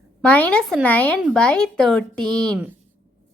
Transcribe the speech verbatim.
minus nine by thirteen.